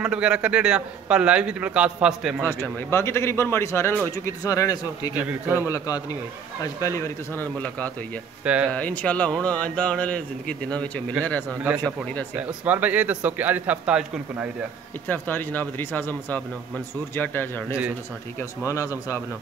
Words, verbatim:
comment वगैरह कर दे पर लाइव विद मुलाकात फर्स्ट टाइम फर्स्ट टाइम बाकी तकरीबन माड़ी सारे हो चुकी तुसां रहने सो ठीक है तुसां मुलाकात नहीं हुई अज पहली बारी तुसां मुलाकात हुई है इंशाअल्लाह हुण आंदा आने वाले जिंदगी दिनां विच मिलने रहसां गपशप होनी रहसी उस्मान भाई ये दसो कि अज इत्थे अफ्तारी कौन कौन आई रहा इत्थे अफ्तारी जनाब इदरीस आज़म साहब ना मंसूर जट है जानने सो तुसां ठीक है उस्मान आज़म साहब ना